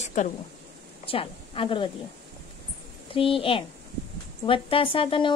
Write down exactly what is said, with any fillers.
કરવું. ચાલો આગળ વધીએ. થ્રી એન વત્તા સાત અને